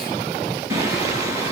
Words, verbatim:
(no speech)